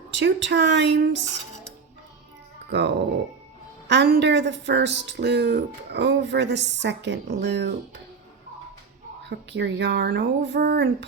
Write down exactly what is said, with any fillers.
two times, go under the first loop, over the second loop, hook your yarn over and